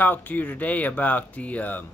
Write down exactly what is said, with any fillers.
talk to you today about the um,